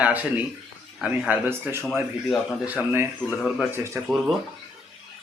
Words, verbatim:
আসেনি, আমি হারভেস্টের সময় ভিডিও আপনাদের সামনে তুলে ধরবার চেষ্টা করব।